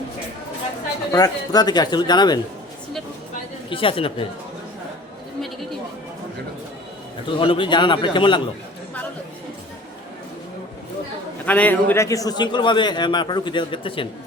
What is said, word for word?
আপনারা কোথা থেকে আসছেন জানাবেন? কিসে আছেন আপনি? একটু অনুভূতি জানান, আপনার কেমন লাগলো? এখানে রুগীরা কি সুশৃঙ্খলভাবে আপনার রুগী দেখতেছেন?